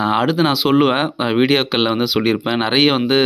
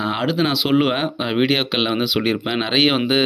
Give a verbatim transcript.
அ அடுத்து நான் சொல்லுவேன். அ வீடியோக்கள்ல வந்து சொல்லியிருப்பேன். நெறைய வந்து